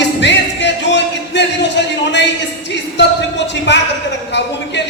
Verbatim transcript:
इस देश के जो इतने दिनों से जिन्होंने इस चीज तथ्य को छिपा करके रखा उनके